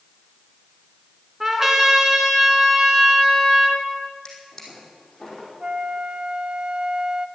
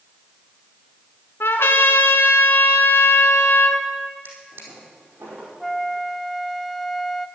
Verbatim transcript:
(no speech)